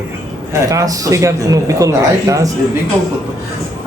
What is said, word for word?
কাজ শেখার কোনো বিকল্প কাজ বিকল্প তো